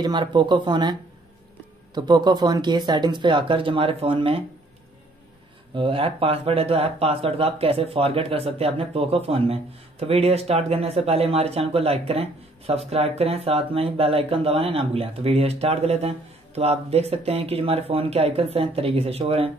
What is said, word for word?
जो हमारा Poco phone है, तो पोको फ़ोन की सेटिंग्स पे आकर जो हमारे फ़ोन में ऐप पासवर्ड है, तो ऐप पासवर्ड को आप कैसे फॉरगेट कर सकते हैं अपने पोको फ़ोन में। तो वीडियो स्टार्ट करने से पहले हमारे चैनल को लाइक करें, सब्सक्राइब करें, साथ में ही बेल आइकन दबाना ना भूलें। तो वीडियो स्टार्ट कर लेते हैं। तो आप देख सकते हैं कि जो हमारे फ़ोन के आइकन्स हैं तरीके से शो हो रहे हैं।